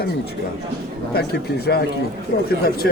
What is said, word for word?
Samiczka. Takie pierzaki, trochę za wcześnie.